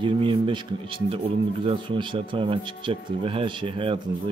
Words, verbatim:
yirmi yirmi beş gün içinde olumlu güzel sonuçlar tamamen çıkacaktır ve her şey hayatınızda